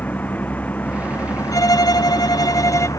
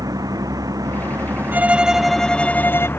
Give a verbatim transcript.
(no speech)